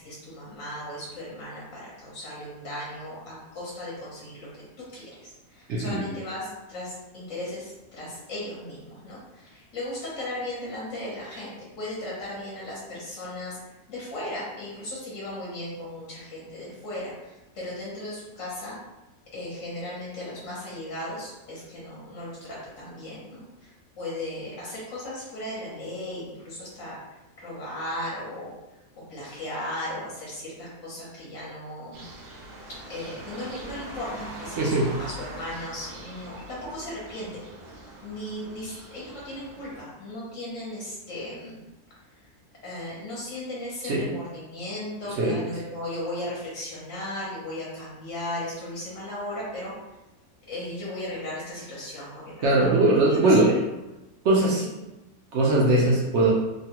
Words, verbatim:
es tu mamá o es tu hermana para causarle un daño a costa de conseguir lo que tú quieres. Ujú. Solamente vas tras intereses, tras ellos mismos, ¿no? Le gusta quedar bien delante de la gente, puede tratar bien a las personas de fuera, e incluso se lleva muy bien con mucha gente de fuera, pero dentro de su casa, eh, generalmente a los más allegados es que no, no los trata tan bien, ¿no? Puede hacer cosas fuera de la ley, incluso hasta robar o, o plagiar o hacer ciertas cosas que ya no, eh, no, le, no le importa, que Sí, sea su sí. mamá, su hermano, sí, no, tampoco se arrepiente, ni, ni si- ellos no tienen culpa, no tienen este, eh, no sienten ese Sí, remordimiento que, "Ay, sí. no, yo voy a reflexionar, yo voy a cambiar, esto lo hice mal ahora, pero eh, yo voy a arreglar esta situación con mi Claro, mejor no, amigo", no, ellos no bueno, hacen. cosas cosas de esas puedo